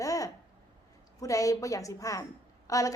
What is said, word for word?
เด้อผู้ใดบ่อยากสิผ่านเออแล้ว